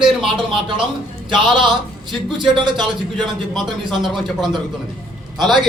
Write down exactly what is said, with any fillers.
లేని మాటలు మాట్లాడడం చాలా సిగ్గు చేయడం చాలా సిగ్గు చేయడం చెప్పి మాత్రం ఈ సందర్భంగా చెప్పడం జరుగుతున్నది. అలాగే